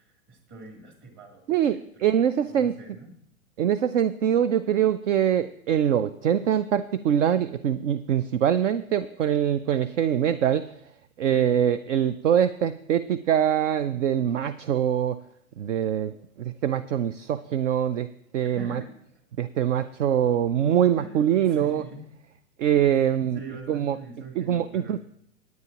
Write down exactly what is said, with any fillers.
estoy lastimado Sí, en ese senti profundamente, ¿no? en ese sentido, yo creo que en los ochenta en particular, y pri- y principalmente con el, con el heavy metal, eh, el- toda esta estética del macho, de, de este macho misógino, de este, ma- de este macho muy masculino, Sí, sí, eh, y bastante como, y como misógino, inclu- claro.